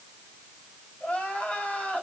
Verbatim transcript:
(no speech)